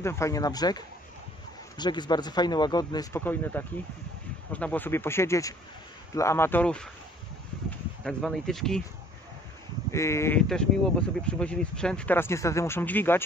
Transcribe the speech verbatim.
Idę fajnie na brzeg. Brzeg jest bardzo fajny, łagodny, spokojny taki. Można było sobie posiedzieć. Dla amatorów tak zwanej tyczki. Yy, też miło, bo sobie przywozili sprzęt. Teraz niestety muszą dźwigać.